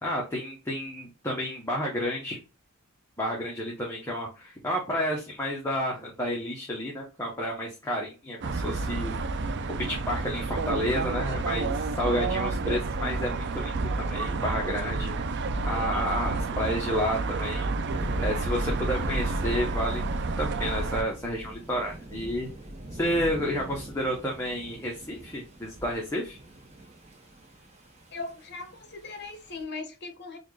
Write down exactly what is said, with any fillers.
Ah, tem, tem também Barra Grande. Barra Grande ali também, que é uma, é uma praia assim mais da, da elite ali, né? Porque é uma praia mais carinha, como se fosse o Beach Park ali em Fortaleza, né? É mais salgadinho os preços, mas é muito lindo também, Barra Grande. A- As praias de lá também. É, se você puder conhecer, vale muito a pena essa, essa região litorânea. E você já considerou também Recife? Visitar Recife? Eu já considerei sim, mas fiquei com